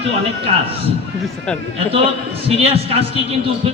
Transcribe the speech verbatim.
অনেক কাজ, এত সিরিয়াস কাজকে কিন্তু